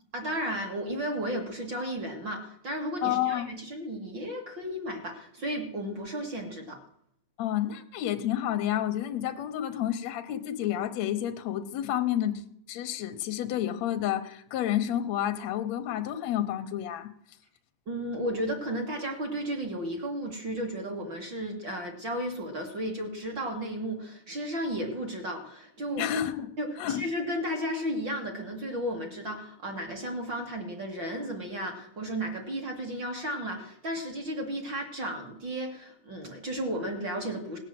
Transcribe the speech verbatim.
啊，当然，我因为我也不是交易员嘛，当然如果你是交易员，哦其实你也可以买吧，所以我们不受限制的。哦，那也挺好的呀。我觉得你在工作的同时，还可以自己了解一些投资方面的知知识，其实对以后的个人生活啊、财务规划都很有帮助呀。嗯，我觉得可能大家会对这个有一个误区，就觉得我们是呃交易所的，所以就知道内幕。事实上也不知道，就就其实跟大家是一样的，可能最多我们知道啊、哪个项目方它里面的人怎么样，或者说哪个币它最近要上了，但实际这个币它涨跌，嗯，就是我们了解的不是。